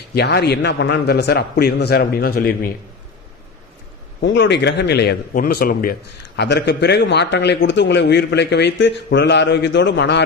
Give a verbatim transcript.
யார் என்ன பண்ணான்னு தெரியல சார், அப்படி இருந்தேன் சார் அப்படின்லாம் சொல்லியிருப்பீங்க. உங்களுடைய கிரக நிலை அது, ஒன்றும் சொல்ல முடியாது. அதற்கு பிறகு மாற்றங்களை கொடுத்து உங்களை உயிர் பிழைக்க வைத்து உடல் ஆரோக்கியத்தோடு மன